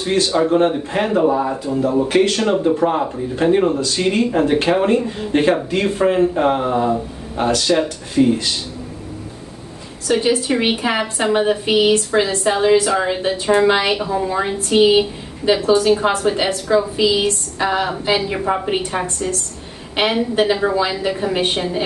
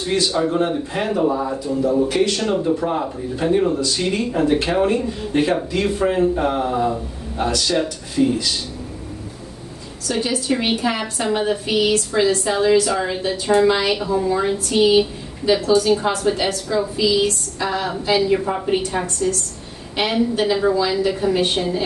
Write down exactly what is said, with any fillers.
Fees are going to depend a lot on the location of the property. Depending on the city and the county, they have different uh, uh, set fees. So just to recap, some of the fees for the sellers are the termite, home warranty, the closing costs with escrow fees, um, and your property taxes, and the number one, the commission.